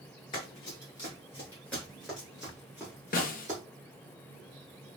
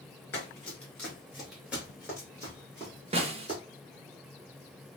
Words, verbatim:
(no speech)